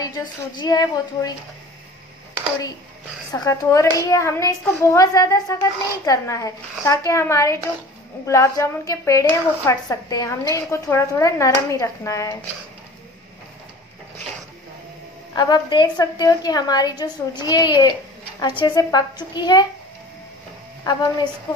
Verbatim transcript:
जो सूजी है वो थोड़ी थोड़ी सख्त हो रही है। हमने इसको बहुत ज़्यादा सख्त नहीं करना है ताकि हमारे जो गुलाब जामुन के पेड़े हैं वो फट सकते हैं। हमने इनको थोड़ा थोड़ा नरम ही रखना है। अब आप देख सकते हो कि हमारी जो सूजी है ये अच्छे से पक चुकी है। अब हम इसको